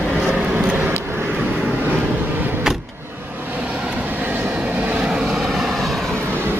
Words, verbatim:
(no speech)